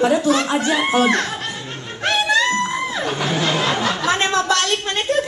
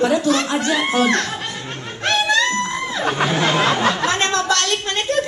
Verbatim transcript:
Pada turun aja kalau mana mau balik mana tuh.